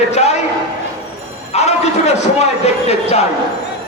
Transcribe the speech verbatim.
চাই, আরো কিছুটা সময় দেখতে চাই।